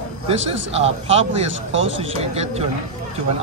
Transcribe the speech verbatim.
This is uh, probably as close as you can get to an, to an